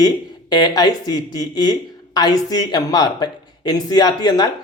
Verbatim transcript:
A I C T E I C M R N C R T എന്നാൽ